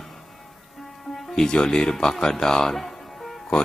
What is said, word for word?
হিজলের বাঁকা ডাল